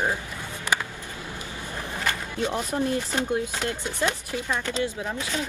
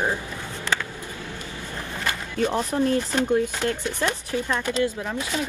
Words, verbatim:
You also need some glue sticks. It says two packages, but I'm just going to